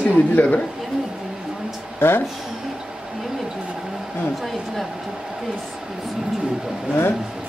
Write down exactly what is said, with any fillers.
Si vous dites la vraie. Hein? Hein?